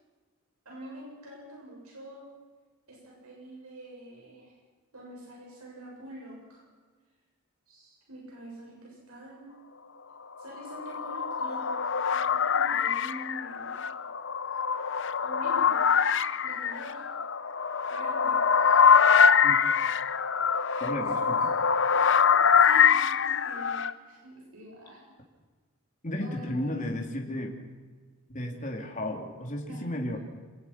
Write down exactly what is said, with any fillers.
A mí me encanta mucho esta peli de donde sale Sandra Bullock. Mi cabeza ahorita está. Sale Sandra Bullock y no recuerdo el nombre. Olivia. Déjate termino de decir de, de esta de How. O sea, es que sí me dio.